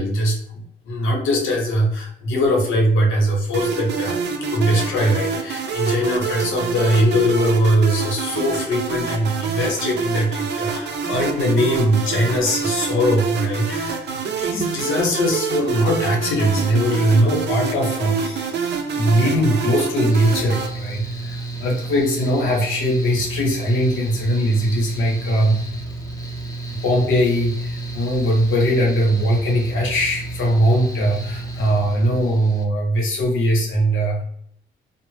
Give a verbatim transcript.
just not just as a giver of life but as a force that uh, could destroy, right? In China, floods of the Indo River was so frequent and devastating that it uh, earned the name China's sorrow, right? These disasters were not accidents; they were, you know, part of uh, living close to nature, right? Earthquakes, you know, have shaped history silently and suddenly. Cities like uh, Pompeii, you know, got buried under volcanic ash from Mount, uh, uh, you know, Vesuvius, and uh,